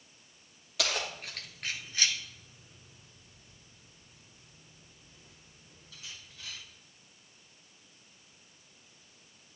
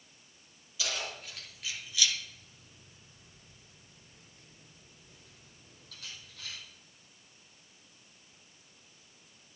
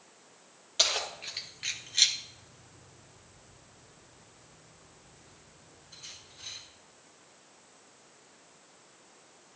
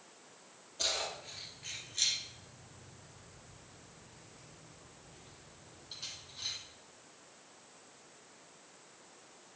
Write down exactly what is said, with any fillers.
(no speech)